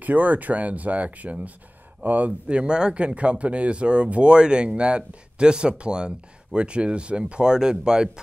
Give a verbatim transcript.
cure transactions. Uh, the American companies are avoiding that discipline, which is imparted by